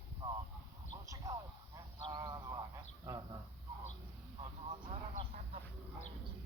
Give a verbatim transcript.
No, poczekałem, nie? Na rozwanie. Aha. No to zaraz następne